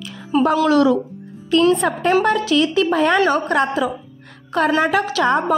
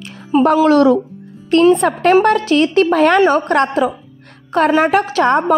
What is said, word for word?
बंगळुरू, तीन सप्टेंबरची ती भयानक रात्र. कर्नाटकच्या